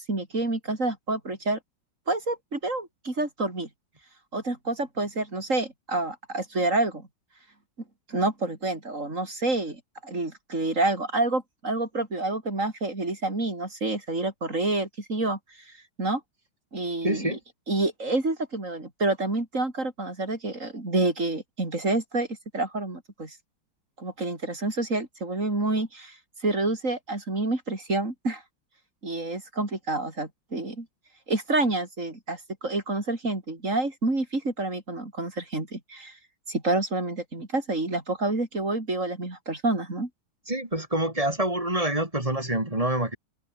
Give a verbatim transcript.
si me quedo en mi casa las puedo aprovechar. Puede ser, primero, quizás dormir. Otras cosas puede ser, no sé, a, a estudiar algo, no por mi cuenta, o no sé, el- leer algo, algo, algo propio, algo que me haga fe- feliz a mí, no sé, salir a correr, qué sé yo, ¿no? Sí, sí. Y, y eso es lo que me duele. Pero también tengo que reconocer de que, de que empecé este, este trabajo remoto, pues como que la interacción social se vuelve muy, se reduce a su mínima expresión y es complicado, o sea, te extrañas el, hace- el conocer gente, ya es muy difícil para mí cono- conocer gente, si paro solamente aquí en mi casa y las pocas veces que voy veo a las mismas personas, ¿no? Sí, pues como que hace aburre uno a las mismas personas siempre, ¿no? Me imagino.